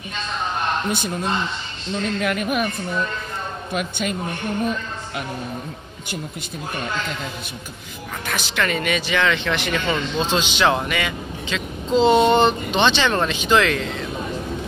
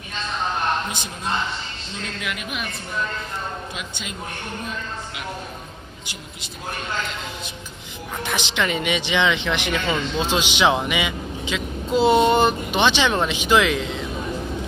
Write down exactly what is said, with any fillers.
むしろのれんであれば、その最後の方もあの注目してみてはいかがでしょうか。まあ、確かにね ジェイアール 東日本暴走死者はね結構ドアチャイムがねひどい